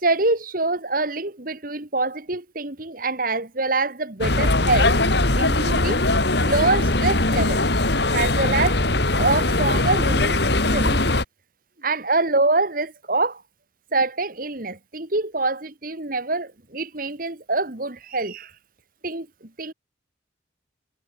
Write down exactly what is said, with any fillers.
Study shows a link between positive thinking and as well as the better health, immunity, lower stress levels, as well as a stronger relationship and a lower risk of certain illness. Thinking positive never it maintains a good health. Think, think